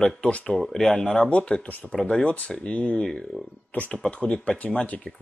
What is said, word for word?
брать то, что реально работает, то, что продается, и то, что подходит по тематике